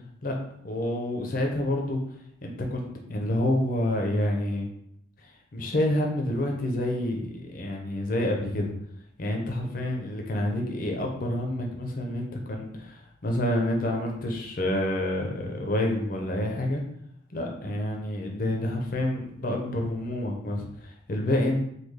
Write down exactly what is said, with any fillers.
لا، وساعتها برضو انت كنت اللي هو يعني مش شايل هم دلوقتي زي يعني زي قبل كده. يعني انت حرفيا اللي كان عليك ايه اكبر همك، مثلا ان انت كان مثلا ان انت عملتش آه، واجب ولا اي حاجة. لا يعني ده ده حرفيا ده اكبر همومك مثلا. الباقي